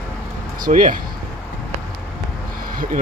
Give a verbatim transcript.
So yeah, you know,